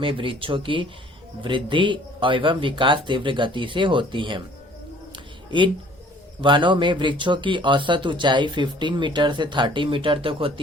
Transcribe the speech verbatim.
में वृक्षों की वृद्धि एवं विकास तीव्र गति से होती है। इन वनों में वृक्षों की औसत ऊंचाई पंद्रह मीटर से तीस मीटर तक होती है।